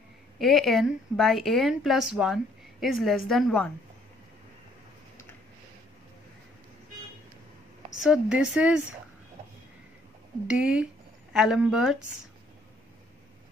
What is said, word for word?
an by an plus one is less than one. So this is D'Alembert's